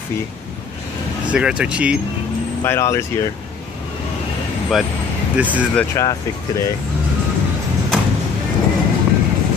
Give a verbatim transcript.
Fee. Cigarettes are cheap, five dollars here. But this is the traffic today.